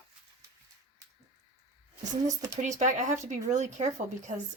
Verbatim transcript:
Isn't this the prettiest bag? I have to be really careful because